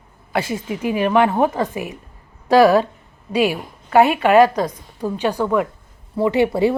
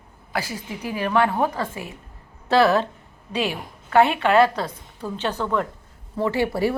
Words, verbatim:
अशी स्थिती निर्माण होत असेल तर देव काही काळातच तुमच्यासोबत मोठे परिवर्तन